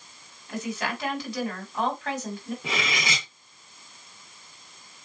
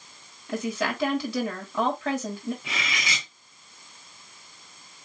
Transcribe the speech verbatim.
As he sat down to dinner, all present...